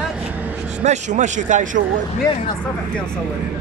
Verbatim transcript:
مشوا مشوا تعيشوا مين هنا الصبح فينا نصور هنا.